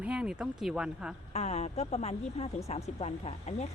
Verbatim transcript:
แห้งนี่ต้องกี่วันคะอ่าก็ประมาณ ยี่สิบห้าถึงสามสิบ วันค่ะอันนี้